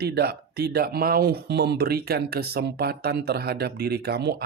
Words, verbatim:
tidak tidak mau memberikan kesempatan terhadap diri kamu